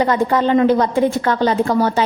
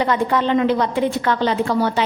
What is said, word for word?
అధికారుల నుండి ఒత్తిడి చికాకులు అధికమవుతాయి.